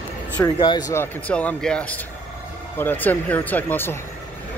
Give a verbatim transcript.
I'm sure you guys uh, can tell I'm gassed, but uh, Tim here with Tech Muscle.